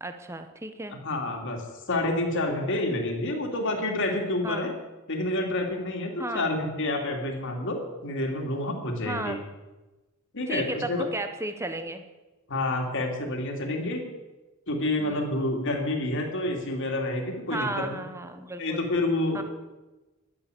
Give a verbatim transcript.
अच्छा ठीक है। हाँ बस साढ़े तीन चार घंटे यही लगेंगे, वो तो बाकी ट्रैफिक के ऊपर है। हाँ लेकिन अगर ट्रैफिक नहीं है तो हाँ चार घंटे आप एवरेज मान लो, इतनी देर में हम लोग वहां पहुंच जाएंगे। हाँ। ठीक है ठीक है, तब उसके तो बाद, कैब से ही चलेंगे। हाँ कैब से बढ़िया चलेंगे, क्योंकि मतलब हम्म। धू- गर्मी भी है तो एसी वगैरह रहेगी तो कोई दिक्कत हाँ नहीं। हाँ हाँ नहीं तो बिल्कुल। फिर वो हाँ